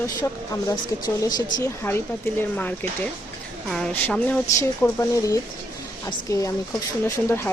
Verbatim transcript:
দর্শক, আমরা আজকে চলে এসেছি হাড়ি পাতিলের মার্কেটে। আর সামনে হচ্ছে কোরবানির ঈদ। আজকে আমি খুব সুন্দর সুন্দর